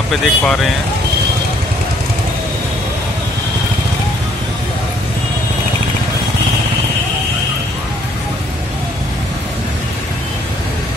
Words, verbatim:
यहाँ पे देख पा रहे हैं